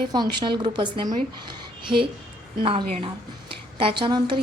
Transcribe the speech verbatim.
Functional group असल्यामुळे हे नाव येणार. त्याच्यानंतर